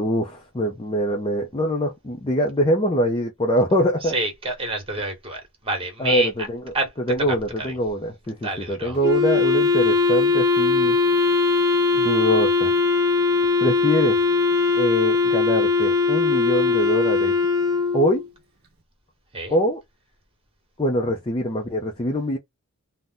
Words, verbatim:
Uf, me, me- me- no, no, no, diga, dejémoslo ahí por ahora. Sí, ca- en la situación actual. Vale, A me... ver, te a- tengo, a- te te tengo toca, te una, te toca a mí. tengo una. Sí, sí, sí, Dale, te duro. tengo una, una interesante así, dudosa. ¿Prefieres eh, ganarte un millón de dólares hoy ¿Eh? o, bueno, recibir más bien, recibir un millón